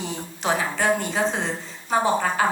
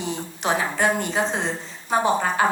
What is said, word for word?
ตัวหนังเรื่องนี้ก็คือมาบอกรัก